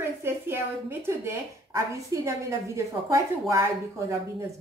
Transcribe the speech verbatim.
Princess here with me today. I've been seeing them in a video for quite a while because I've been as